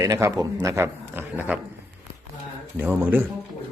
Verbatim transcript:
นะครับผมนะครับอ่ะนะครับเดี๋ยวมาเบิ่งเด้อ